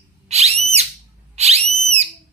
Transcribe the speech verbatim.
(no speech)